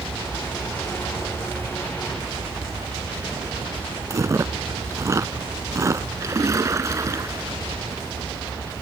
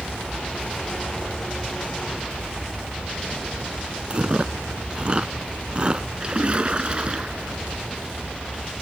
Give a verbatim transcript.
(no speech)